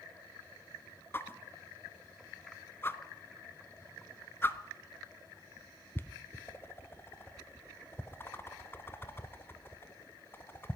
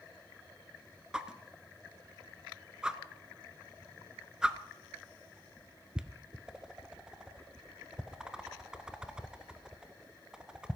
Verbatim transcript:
(no speech)